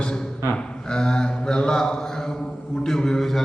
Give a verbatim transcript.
വെള്ള കൂട്ടി ഉപയോഗിച്ചാൽ